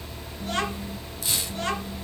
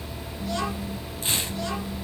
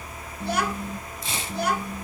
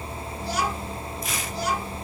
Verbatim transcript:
Yep. Yep.